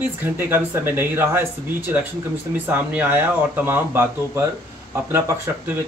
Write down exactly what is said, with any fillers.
बीस घंटे का भी समय नहीं रहा। इस बीच इलेक्शन कमीशन भी सामने आया और तमाम बातों पर अपना पक्ष रखते हुए